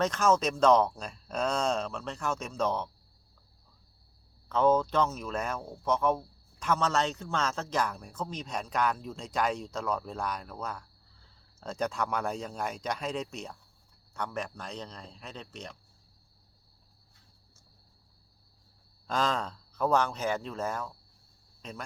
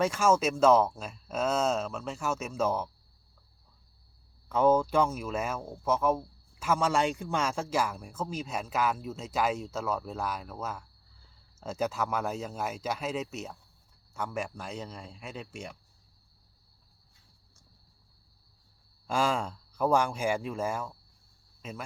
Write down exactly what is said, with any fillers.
ไม่เข้าเต็มดอกไงเออมันไม่เข้าเต็มดอกเขาจ้องอยู่แล้วพอเขาทำอะไรขึ้นมาสักอย่างหนึ่งเขามีแผนการอยู่ในใจอยู่ตลอดเวลาแล้วว่าจะทำอะไรยังไงจะให้ได้เปรียบทำแบบไหนยังไงให้ได้เปรียบอ่าเขาวางแผนอยู่แล้วเห็นไหม